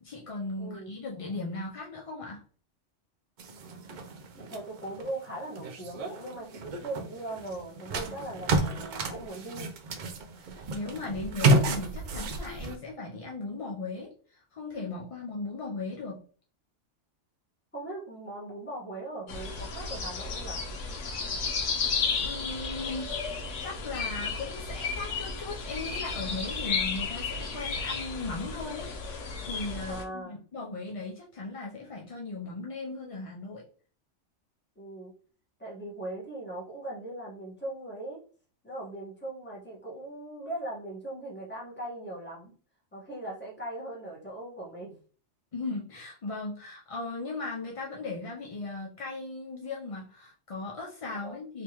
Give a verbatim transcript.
Chị còn gợi ý được địa điểm nào khác nữa không ạ? Chị thấy cái phố Thủ Đô khá là nổi tiếng ấy, nhưng mà chị chưa được đi bao giờ, nên rất là cũng muốn đi. Nếu mà đến Huế thì chắc chắn là em sẽ phải đi ăn bún bò Huế, không thể bỏ qua món bún bò Huế được. Không biết món bún bò Huế ở Huế có khác ở Hà Nội không ạ? Chắc là cũng sẽ khác chút chút. Em nghĩ là ở Huế thì người ta sẽ quen ăn mắm hơn ấy. Thì à. bún bò Huế đấy chắc chắn là sẽ phải cho nhiều mắm nêm hơn ở Hà Nội. Ừ. Tại vì Huế thì nó cũng gần như là miền Trung rồi ấy. Nó ở miền Trung mà chị cũng biết là miền Trung thì người ta ăn cay nhiều lắm. Và khi là sẽ cay hơn ở chỗ của mình. Vâng, ờ, nhưng mà người ta vẫn để gia vị uh, cay riêng mà có ớt xào ấy thì